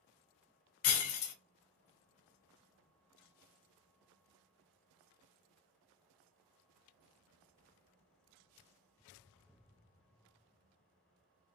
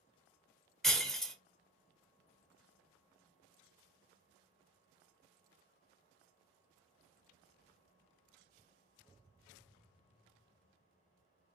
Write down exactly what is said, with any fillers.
(no speech)